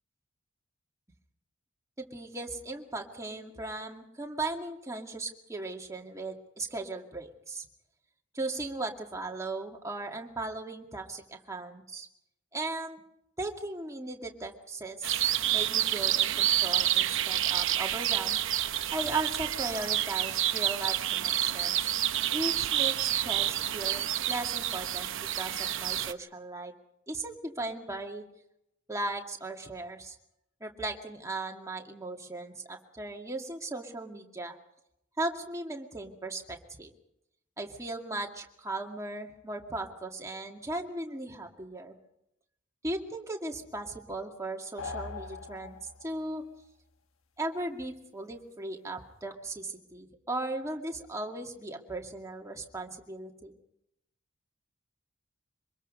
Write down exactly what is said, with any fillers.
The biggest impact came from combining conscious curation with scheduled breaks, choosing what to follow or unfollowing toxic accounts, and taking mini detoxes made me feel in control instead of overwhelmed. I also prioritize real life connections, which makes stress feel less important because of my social life isn't defined by likes or shares. Reflecting on my emotions after using social media helps me maintain perspective. I feel much calmer, more focused, and genuinely happier. Do you think it is possible for social media trends to ever be fully free of toxicity, or will this always be a personal responsibility?